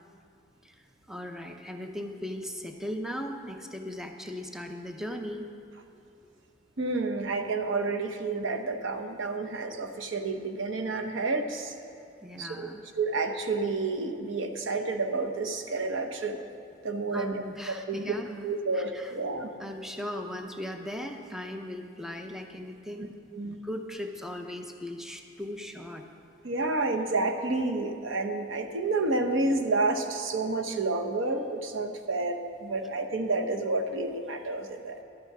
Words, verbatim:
All right, everything feels settled now. Next step is actually starting the journey. Hmm, I can already feel that the countdown has officially begun in our heads. So Yeah. we should actually be excited about this Kerala trip. The more and Um, more that we think yeah, closer, yeah. I'm sure once we are there, time will fly like anything. Good trips always feel sh- too short. Yeah, exactly. And I think the memories last so much longer. It's not fair, but I think that is what really matters in that.